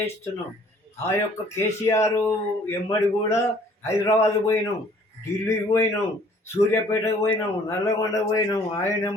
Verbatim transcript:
ఇస్తున్నాం. ఆ యొక్క కేసీఆర్ ఎమ్మడి కూడా హైదరాబాద్ పోయినాం, ఢిల్లీకి పోయినాం, సూర్యాపేటకు పోయినాం, నల్లగొండకు పోయినాం. ఆయన